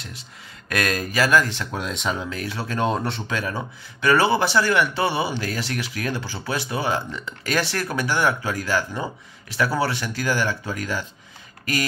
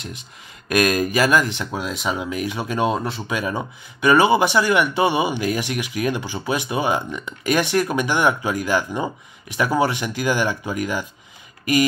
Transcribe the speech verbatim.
Eh, ya nadie se acuerda de Sálvame, y es lo que no, no supera, ¿no? Pero luego vas arriba del todo, donde ella sigue escribiendo, por supuesto, ella sigue comentando la actualidad, ¿no? Está como resentida de la actualidad. Y